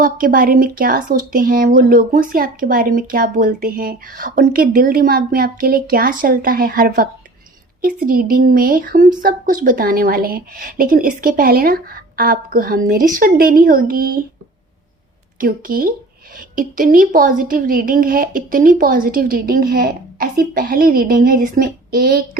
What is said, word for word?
वो आपके बारे में क्या सोचते हैं, वो लोगों से आपके बारे में क्या बोलते हैं, उनके दिल दिमाग में आपके लिए क्या चलता है हर वक्त, इस रीडिंग में हम सब कुछ बताने वाले हैं। लेकिन इसके पहले ना आपको हमने रिश्वत देनी होगी, क्योंकि इतनी पॉजिटिव रीडिंग है, इतनी पॉजिटिव रीडिंग है, ऐसी पहली रीडिंग है जिसमें एक